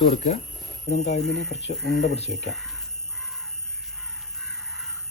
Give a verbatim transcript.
ഇട്ട് കൊടുക്കുക. നമുക്ക് അതിൽ നിന്ന് കുറച്ച് ഉണ്ട പിടിച്ച് വയ്ക്കാം.